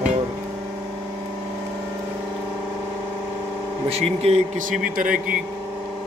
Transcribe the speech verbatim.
और मशीन के किसी भी तरह की